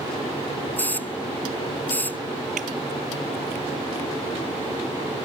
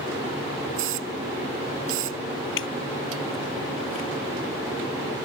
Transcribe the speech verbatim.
(no speech)